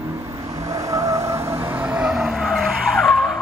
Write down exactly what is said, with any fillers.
(no speech)